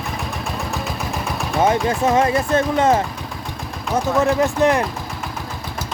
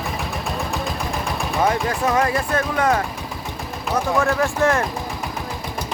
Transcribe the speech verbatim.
ভাই বেচা হয়ে গেছে এগুলা কত করে বেচলেন?